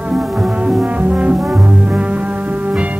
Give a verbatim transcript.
(no speech)